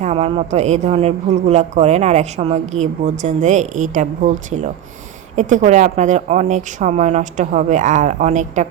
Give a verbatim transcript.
আমার মতো এই ধরনের ভুলগুলা করেন আর এক সময় গিয়ে বুঝছেন যে এটা ভুল ছিল। এতে করে আপনাদের অনেক সময় নষ্ট হবে আর অনেকটা